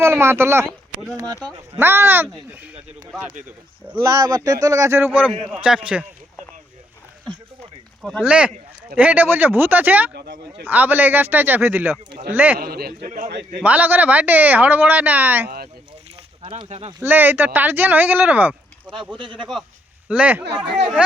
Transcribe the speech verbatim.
না না তেঁতুল গাছের উপর চাপছে লে এইটা বলছে ভূত আছে আর বলে এই গাছটাই চাপে দিল লে ভালো করে ভাইটে হড়বড়ায় নাই লে এই তো টার্জেন হয়ে গেল রে বাপ লে